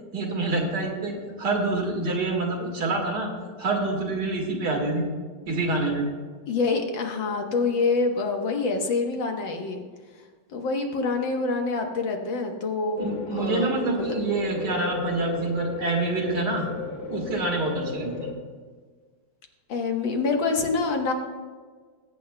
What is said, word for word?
ये तो मुझे लगता है इस पे हर दूसरे जब ये मतलब चला था ना, हर दूसरी रील इसी पे आती थी, इसी गाने पे। यही हाँ, तो ये अ, वही है, सेम ही गाना है ये। तो वही पुराने पुराने आते रहते हैं तो मु- मुझे ना अ, मतलब कि मतलब ये क्या नाम है पंजाबी सिंगर एमी विर्क है ना, उसके गाने बहुत अच्छे लगते हैं। ए, मे- मेरे को ऐसे ना